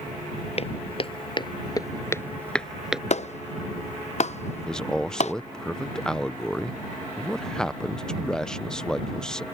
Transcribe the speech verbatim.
is also a perfect allegory of what happens to rationalists like yourself.